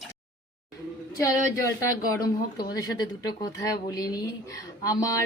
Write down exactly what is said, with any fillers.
চলো জলটা গরম হোক, তোমাদের সাথে দুটো কথা বলিনি। আমার